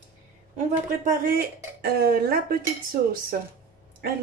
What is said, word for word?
On va préparer euh, la petite sauce.